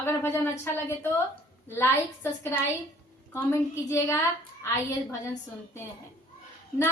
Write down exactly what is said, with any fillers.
अगर भजन अच्छा लगे तो लाइक, सब्सक्राइब, कमेंट कीजिएगा। आइए भजन सुनते हैं।